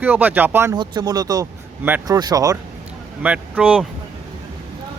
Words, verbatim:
Tokyo বা Japan হচ্ছে মূলত মেট্রোর শহর। মেট্রো